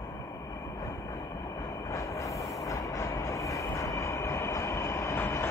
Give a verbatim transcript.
(no speech)